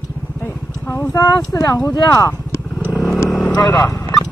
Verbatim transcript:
哎，长沙四两呼叫。在的。